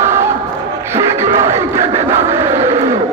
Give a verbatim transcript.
শীঘ্রই কেটে যাবে।